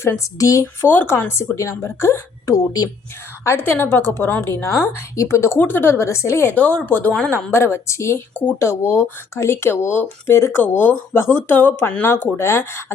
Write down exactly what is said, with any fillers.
Friends D four consecutive நம்பருக்கு two D. அடுத்து என்ன பார்க்க போகிறோம் அப்படின்னா, இப்போ இந்த கூட்டுத்தொடர் வரிசையில் ஏதோ ஒரு பொதுவான நம்பரை வச்சு கூட்டவோ கழிக்கவோ பெருக்கவோ வகுத்தவோ பண்ணால் கூட